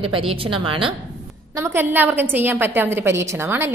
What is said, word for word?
ഒരു പരീക്ഷണമാണ്. നമുക്ക് എല്ലാവർക്കും ചെയ്യാൻ പറ്റാവുന്ന ഒരു പരീക്ഷണമാണ്.